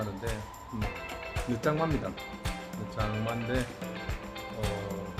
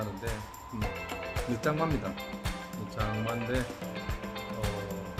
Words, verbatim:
하는데 음, 늦장마입니다. 늦장마인데 어,